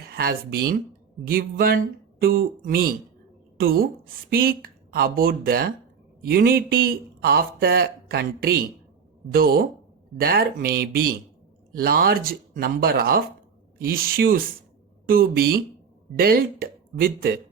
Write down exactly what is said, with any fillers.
has been given to me to speak about the unity of the country, though there may be large number of issues to be dealt with